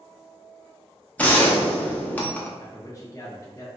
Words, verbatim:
Ecco, poi ci chiami, ci chiami.